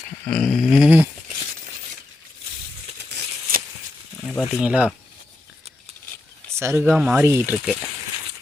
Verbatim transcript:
பார்த்தீங்களா, சருகாக மாறிக்கிட்டு இருக்கு.